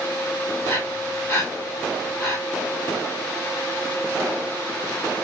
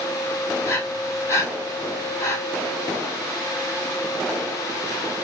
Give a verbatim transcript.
(no speech)